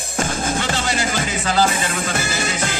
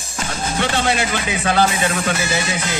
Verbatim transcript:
అద్భుతమైనటువంటి సలామీ జరుగుతుంది. దయచేసి